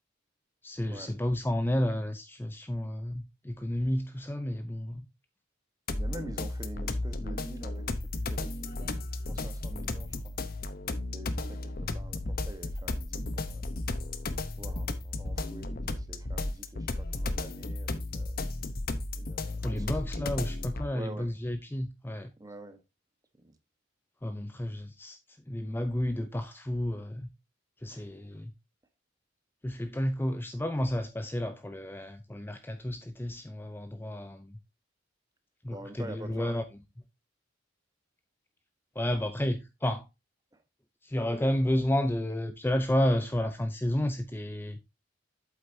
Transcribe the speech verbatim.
C'est je sais Ouais. pas où ça en est là, la situation, heu, économique, tout ça, mais bon. Il y a même, ils ont fait une espèce de deal avec je sais plus quelle équipe là, pour cinq cents millions, je crois. Et je sais que enfin, Laporta il avait fait un deal pour euh, pouvoir en, en jouer. Il s'est fait un deal de je sais pas combien d'années avec euh, une, Pour les une box là, ou société. je sais pas quoi, là, les Ouais, ouais, box V I P. Ouais. ouais, ouais. Ouais, bon, après, je- c'est des magouilles de partout. euh, je sais, je sais pas, co- je sais pas comment ça va se passer là pour le, pour le mercato cet été, si on va avoir droit à Bon, en même recruter temps, il n'y a des pas besoin. joueurs. Ouais, bah après, enfin, il y aura quand même besoin de. Puis là, tu vois, sur la fin de saison, c'était.